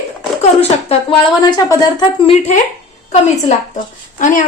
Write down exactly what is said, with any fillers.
करू शकतात. वाळवणाच्या पदार्थात मीठ हे कमीच लागतं. आणि